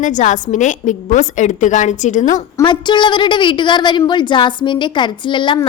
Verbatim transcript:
ജാസ്മിനെ big boss എടുത്തു കാണിച്ചിരുന്നു. മറ്റുള്ളവരുടെ വീട്ടുകാർ വരുമ്പോൾ ജാസ്മിന്റെ കരച്ചിലെല്ലാം